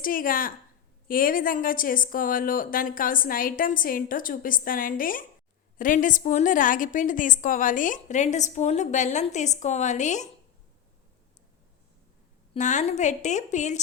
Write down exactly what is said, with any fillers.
టేస్టీగా ఏ విధంగా చేసుకోవాలో దానికి కావాల్సిన ఐటమ్స్ ఏంటో చూపిస్తానండి. రెండు స్పూన్లు రాగి పిండి తీసుకోవాలి, రెండు స్పూన్లు బెల్లం తీసుకోవాలి, నానబెట్టి పీల్